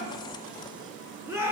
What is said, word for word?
(no speech)